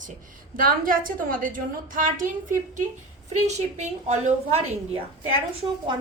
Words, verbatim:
দাম যাচ্ছে তোমাদের জন্য thirteen fifty, free shipping all over India, তেরোশো